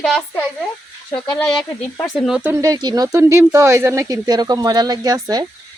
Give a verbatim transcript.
আজকে যে সকালে একটা ডিম পারছে নতুন কি নতুন ডিম তো এই জন্য কিন্তু এরকম ময়লা লেগে আছে